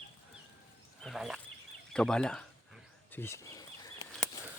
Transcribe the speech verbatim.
Kabala. Kabala. Sige, sige.